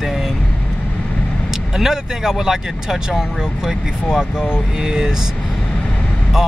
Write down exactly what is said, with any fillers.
thing. Another thing I would like to touch on real quick before I go is